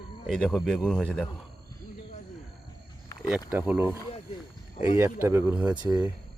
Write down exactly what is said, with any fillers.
এই দেখো বেগুন হয়েছে, দেখো একটা হলো, এই একটা বেগুন হয়েছে,